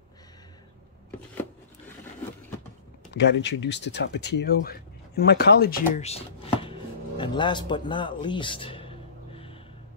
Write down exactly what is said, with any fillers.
Got introduced to Tapatio in my college years. And last but not least,